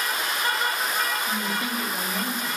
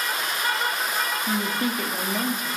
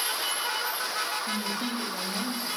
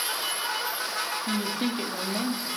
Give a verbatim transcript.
And I think it will not.